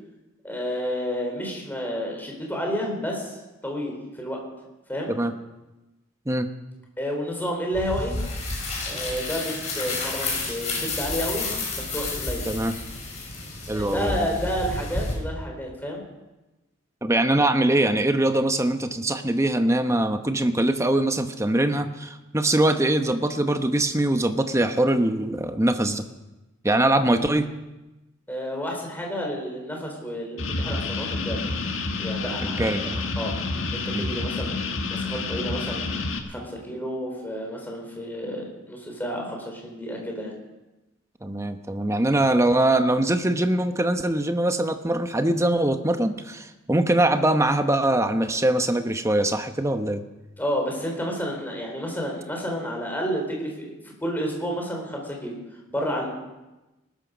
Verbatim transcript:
آه، مش ما- شدته عاليه بس طويل في الوقت، فاهم؟ تمام. امم. آه، والنظام اللاهوائي آه، ده بتتمرن بشد عاليه قوي بس في وقت قليل. تمام. حلو ده قوي. ده الحاجات وده الحاجات، فاهم؟ طب يعني انا اعمل ايه؟ يعني ايه الرياضه مثلا اللي انت تنصحني بيها ان هي ما ما تكونش مكلفه قوي مثلا في تمرينها، في نفس الوقت ايه تظبط لي برضو جسمي وتظبط لي حوار ال- النفس ده؟ يعني العب ماي تاي؟ آه، واحسن حاجه للنفس واللي تحرق سعرات الجري، يعني ده احلى حاجه الجري. الصراحه. اه، ان انت تجري مثلا مسافات طويله، مثلا خمسة كيلو في مثلا في نص ساعه او خمسة وعشرين دقيقه كده يعني. تمام تمام. يعني انا لو لو نزلت الجيم ممكن انزل الجيم مثلا اتمرن حديد زي ما بتمرن، وممكن العب بقى معاها بقى على المشاية مثلا اجري شويه، صح كده ولا ايه؟ اه، بس انت مثلا يعني مثلا مثلا على الاقل تجري في, في كل اسبوع مثلا خمسة كيلو بره عن